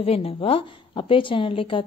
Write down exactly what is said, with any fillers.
වෙනවා. අපේ channel එක